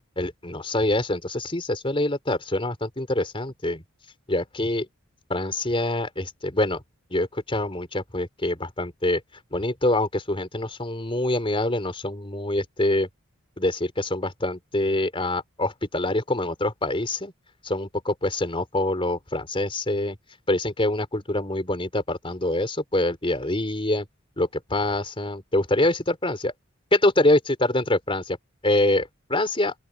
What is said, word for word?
El- no sabía eso, entonces sí se suele dilatar, suena bastante interesante, ya que Francia, este, bueno, yo he escuchado muchas, pues, que es bastante bonito, aunque su gente no son muy amigables, no son muy, este, decir que son bastante ah, hospitalarios como en otros países, son un poco, pues, xenófobos los franceses, pero dicen que es una cultura muy bonita apartando eso, pues, el día a día, lo que pasa. ¿Te gustaría visitar Francia? ¿Qué te gustaría visitar dentro de Francia? Eh, Francia